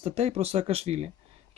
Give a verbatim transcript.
stăteai pro Saakashvili.